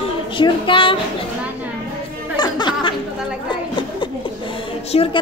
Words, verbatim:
Sure ka? Wala na. Sa akin to talaga. Sure ka